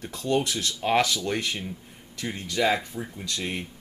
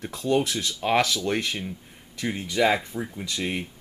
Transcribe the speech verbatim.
the closest oscillation to the exact frequency